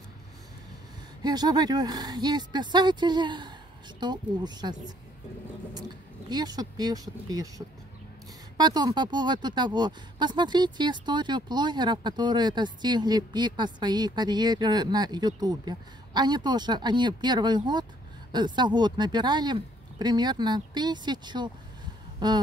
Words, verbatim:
Я же говорю, есть писатели, что ужас. Пишут, пишут, пишут. Потом по поводу того, посмотрите историю блогеров, которые достигли пика своей карьеры на ютубе. Они тоже, они первый год за год набирали примерно тысячу